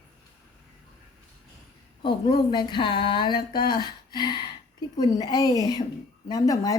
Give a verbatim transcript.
หกลูกนะคะแล้วก็พี่กุลไอ้น้ำดอกไม้